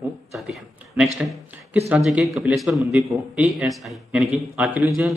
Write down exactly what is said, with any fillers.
हो जाती है। नेक्स्ट है, किस राज्य के कपिलेश्वर मंदिर को ए एस आई यानी कि आर्कियोलॉजिकल